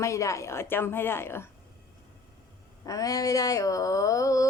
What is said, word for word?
ไม่ได้เหรอจำไม่ได้เหรอแม่ไม่ได้เหรอ